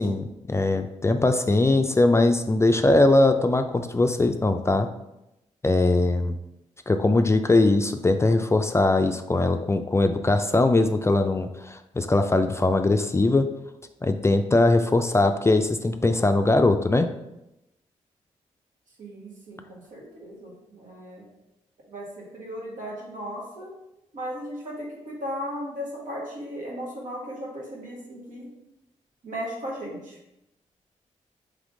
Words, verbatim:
Sim, é, tenha paciência, mas não deixa ela tomar conta de vocês, não, tá? É, fica como dica isso, tenta reforçar isso com ela, com, com educação, mesmo que ela não, mesmo que ela fale de forma agressiva, mas tenta reforçar, porque aí vocês têm que pensar no garoto, né? Sim, sim, com certeza. É, vai ser prioridade nossa, mas a gente vai ter que cuidar dessa parte emocional que eu já percebi assim que mexe com a gente.